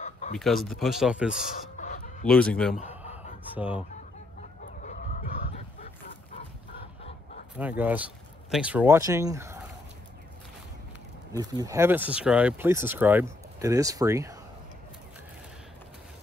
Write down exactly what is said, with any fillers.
because of the post office losing them. So, all right, guys, thanks for watching. If you haven't subscribed, please subscribe. It is free.